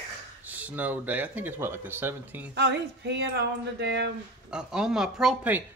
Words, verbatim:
snow day. I think it's what, like the seventeenth? Oh, he's peeing on the damn... Uh, on my propane.